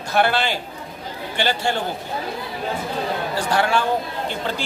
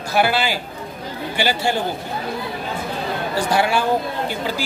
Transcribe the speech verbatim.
धारणाएं गलत है लोगों की। इस धारणाओं के प्रति